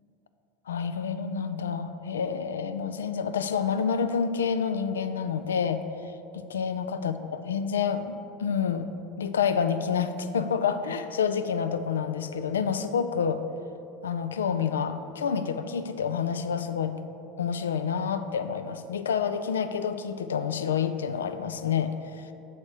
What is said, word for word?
あ、いろいろなんだ。へえ、もう全然、私は〇〇文系の人間なので、理系の方とか全然、うん、理解ができないっていうのが正直なとこなんですけど、でもすごく、あの、興味が、興味っていうか聞いててお話がすごい面白いなって思います。理解はできないけど聞いてて面白いっていうのはありますね。